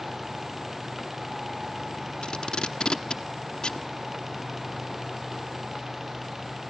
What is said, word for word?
(no speech)